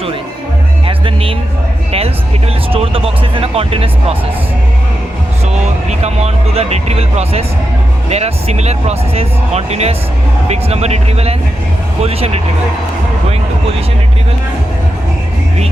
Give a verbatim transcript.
storage. As the name tells, it will store the boxes in a continuous process. So we come on to the retrieval process. There are similar processes: continuous, fixed number retrieval and position retrieval. Going to position retrieval,